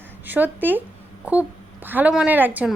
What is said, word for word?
সত্যি খুব ভালো মনের একজন